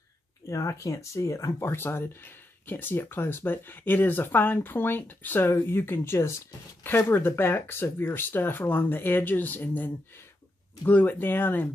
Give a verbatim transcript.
Yeah, I can't see it. I'm farsighted. Can't see up close, but it is a fine point, so you can just cover the backs of your stuff along the edges and then glue it down and